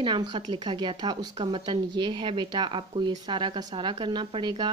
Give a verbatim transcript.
नाम खत लिखा गया था उसका मतन ये है बेटा, आपको ये सारा का सारा करना पड़ेगा।